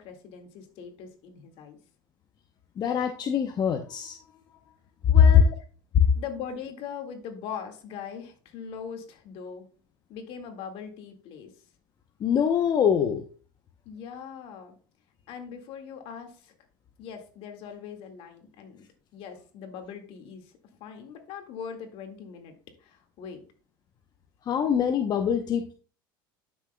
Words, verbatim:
presidency status in his eyes. That actually hurts. Well, the bodega with the boss guy closed though, became a bubble tea place. No! Yeah, and before you ask, yes, there's always a line, and yes, the bubble tea is fine, but not worth a twenty minute wait. How many bubble tea